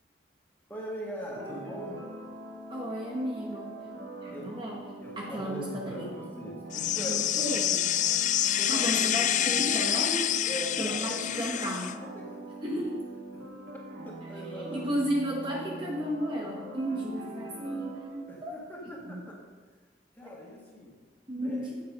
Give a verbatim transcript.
Oi, amiga, tudo bom? Oi, amigo. Tudo bom? Aquela música também. Foi. Quando eu estiver escutando, eu vou cantar. Inclusive, eu tô aqui cantando ela. Um dia assim. Cara, e assim, né?